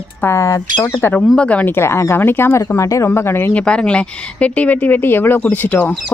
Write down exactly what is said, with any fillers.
ப தோட்டத்தை ரொம்ப கவனிக்கலை. கவனிக்காமல் இருக்க மாட்டேன், ரொம்ப கவனிக்கலை. இங்கே பாருங்களேன், வெட்டி வெட்டி வெட்டி எவ்வளோ குடிச்சிட்டோம்.